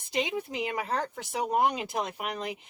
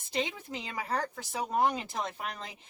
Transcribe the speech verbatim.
stayed with me in my heart for so long until I finally